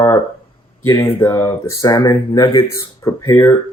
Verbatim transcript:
Getting the, the salmon nuggets prepared.